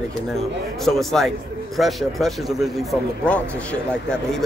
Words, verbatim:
Now. So it's like Pressure. Pressure's originally from the Bronx and shit like that, but he